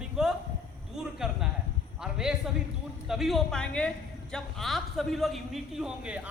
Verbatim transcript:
को दूर करना है और वे सभी दूर तभी हो पाएंगे जब आप सभी लोग यूनिटी होंगे,